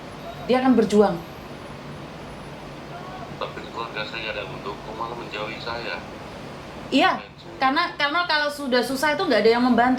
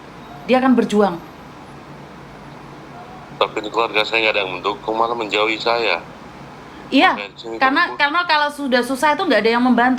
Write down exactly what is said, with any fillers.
Dia akan berjuang. Tapi di keluarga saya nggak ada yang mendukung, malah menjauhi saya. Iya, karena karena kalau sudah susah itu nggak ada yang membantu.